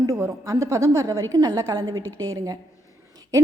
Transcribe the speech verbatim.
வரும். அந்த பதம் வர்ற வரைக்கும் நல்லா கலந்து விட்டுக்கிட்டே இருங்க.